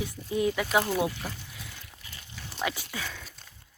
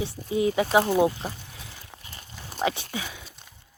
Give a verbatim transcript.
І така головка. Бачите?